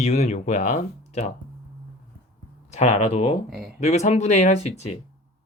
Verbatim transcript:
이유는 요거야. 자, 잘 알아도 네. 너 이거 삼분의 일 할 수 있지?